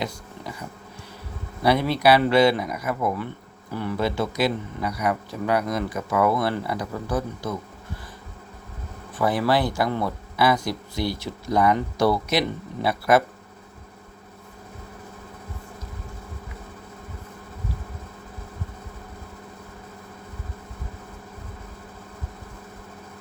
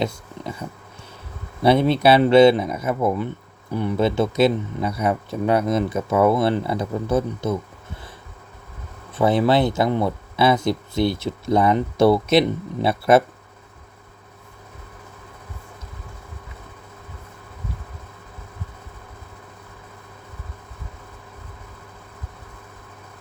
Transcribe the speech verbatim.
S นะครับน่าจะมีการเบลอนะครับผมเบลอโทเค็นนะครับจำนวนเงินกระเป๋าเงินอันดับต้นๆถูกไฟไหม้ทั้งหมดห้าสิบสี่จุดล้านโทเค็นนะครับ